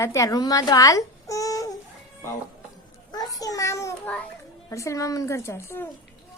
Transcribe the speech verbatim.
અત્યારે રૂમમાં તો હાલ હર્ષલ મામુન ઘર ચાલ